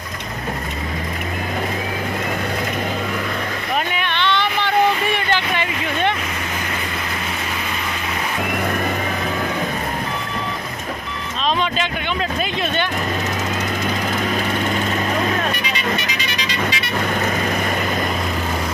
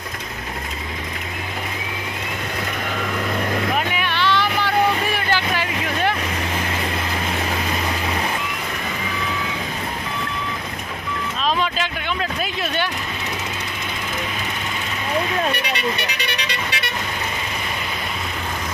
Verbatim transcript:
અને આ અમારું બીજું ટ્રેક્ટર આવી ગયું છે. આ અમારું ટ્રેક્ટર કમ્પ્લીટ થઈ ગયું છે.